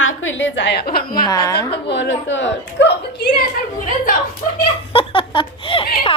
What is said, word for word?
মা কইলে যায় আমার মাথা তো বড় তো কবে কি রে তোর পুরো যাও